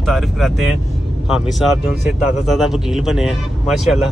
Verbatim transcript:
तारीफ कराते हैं हामी साहब जो उनसे ताज़ा ताज़ा वकील बने हैं माशाल्लाह।